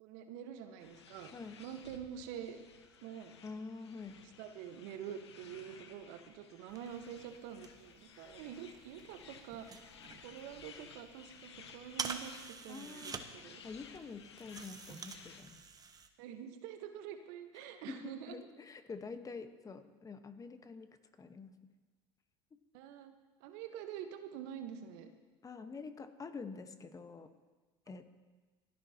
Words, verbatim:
ね、寝るじゃないですか、はい、満天の星の下で寝るっていうところがあって、ちょっと名前忘れちゃったんですけど、ユタとかコロラドとか確かそこら辺に出してたんですけど、あ、ユタも行きたいなと思ってた。行きたいところいっぱい大体そう、でもアメリカにいくつかありますね。ああ、アメリカでは行ったことないんですね。あ、アメリカあるんですけど、え